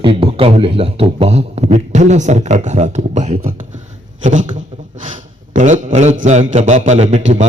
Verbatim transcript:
मी भुकावलेला तो बाप विठ्ठलासारखा घरात उभा आहे बघ. हे बघ, पळत पळत जाण त्या बापाला मिठी मार.